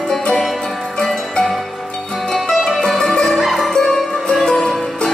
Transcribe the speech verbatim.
(no speech)